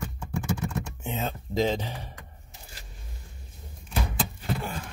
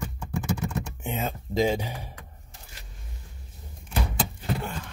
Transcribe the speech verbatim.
Yep, dead.